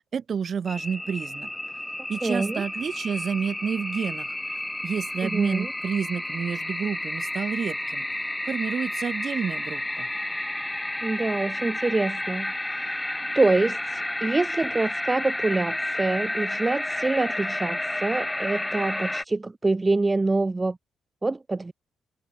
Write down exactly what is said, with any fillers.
Это уже важный признак. И часто Окей. отличия заметны и в генах. Если обмен Мгм. признаками между группами стал редким, формируется отдельная группа. Да, очень интересно. То есть, если городская популяция начинает сильно отличаться, это почти как появление нового под подвид.